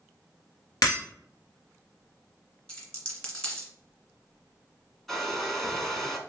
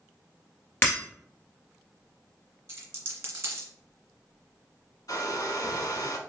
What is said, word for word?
(no speech)